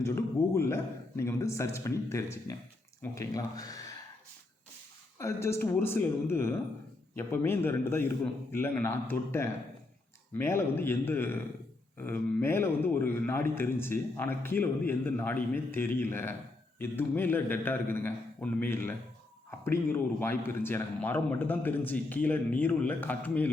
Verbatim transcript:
சொல்லிட்டு கூகுளில் நீங்கள் வந்து சர்ச் பண்ணி தெரிஞ்சுக்கங்க. ஓகேங்களா? ஜஸ்ட் ஒரு சிலர் வந்து எப்போவுமே இந்த ரெண்டு தான் இருக்கணும். இல்லைங்க நான் தொட்டேன், மேலே வந்து எந்த மேலே வந்து ஒரு நாடி தெரிஞ்சு ஆனால் கீழே வந்து எந்த நாடியுமே தெரியல, எதுவுமே இல்லை, டெட்டாக இருக்குதுங்க, ஒன்றுமே இல்லை அப்படிங்கிற ஒரு வாய்ப்பு இருந்துச்சு. எனக்கு மரம் மட்டும் தான் தெரிஞ்சு, கீழே நீரும் இல்லை, காற்றுமே இல்லை.